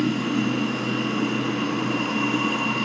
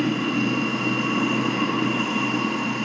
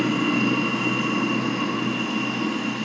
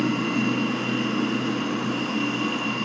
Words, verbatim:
(no speech)